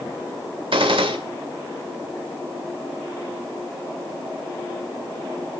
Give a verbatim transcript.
(no speech)